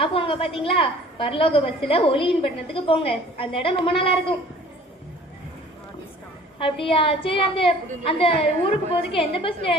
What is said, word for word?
அப்போ அங்க பாத்தீங்களா, பரலோக பஸ்ல ஒளியின் பட்டணத்துக்கு போங்க, அந்த இடம் ரொம்ப நல்லா இருக்கும். அப்படியா? சரி, அந்த அந்த ஊருக்கு போறதுக்கு எந்த பஸ்ல